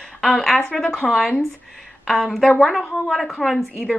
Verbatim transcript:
Um, as for the cons, um, there weren't a whole lot of cons either